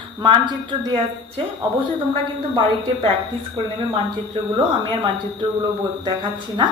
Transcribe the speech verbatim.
মানচিত্র দেওয়া আছে, অবশ্যই তোমরা কিন্তু বাড়িতে প্র্যাকটিস করে নেবে মানচিত্রগুলো। আমি আর মানচিত্রগুলো দেখাচ্ছি না।